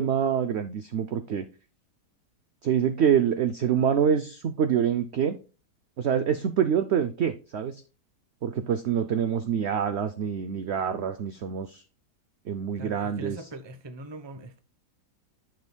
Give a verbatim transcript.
tema grandísimo porque se dice que el, el ser humano es superior en qué, o sea, es superior, pero en qué, ¿sabes? Porque pues no tenemos ni alas, ni, ni garras, ni somos eh, muy Claro, es que, les grandes. apel- es que no, no,